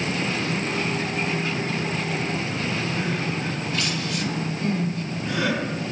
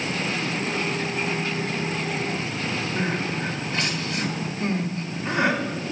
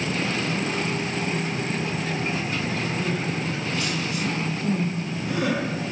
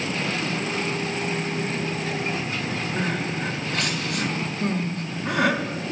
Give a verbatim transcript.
(no speech)